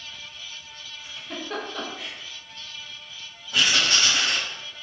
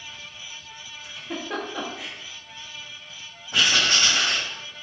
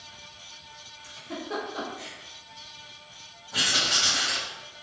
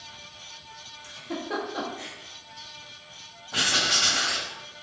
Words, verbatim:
(no speech)